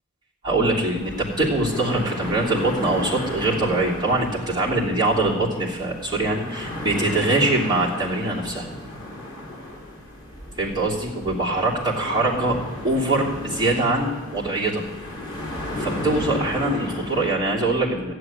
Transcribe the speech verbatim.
هقول لك ليه. انت بتقوس ظهرك في تمرينات البطن اوساط غير طبيعيه. طبعا انت بتتعامل ان دي عضله بطن في سوري يعني، بتتغاشم مع التمرينه نفسها. فهمت قصدي؟ وبيبقى حركتك حركه اوفر زياده عن وضعيتك، فبتوصل احيانا للخطوره. يعني عايز اقول لك